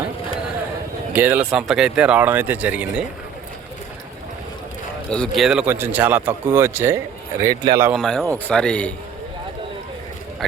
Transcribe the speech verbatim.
గేదెల సంతకైతే రావడం అయితే జరిగింది. రోజు గేదెలు కొంచెం చాలా తక్కువగా వచ్చాయి. రేట్లు ఎలా ఉన్నాయో ఒకసారి